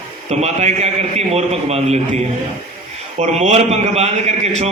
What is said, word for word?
तो माताएं क्या करती है, मोर पंख बांध लेती है और मोर पंख बांध करके